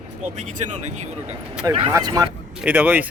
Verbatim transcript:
এই দেখো